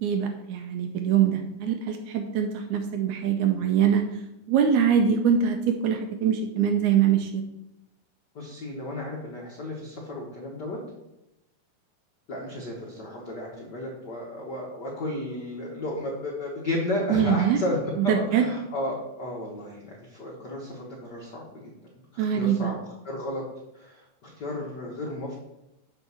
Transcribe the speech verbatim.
إيه بقى يعني في اليوم ده؟ هل هل تحب تنصح نفسك بحاجة معيّنة والّا عادي كنت هتسيب كل حاجة تمشي كمان زي ما مشيت؟ بُصّي، لو أنا عارف اللي هيحصل لي في السفر والكلام دوّة، لأ مش هاسافر الصراحة، هافضل قاعد في البلد و و وآكل لقمة ب ب بجبنة ياه! أحسن ده آه، بجد؟ آه، آه والله، لأ الف قرار السفر ده قرار صعب جدًا، آه اختيار ليه بقى؟ صعب واختيار غلط واختيار غير موفّق.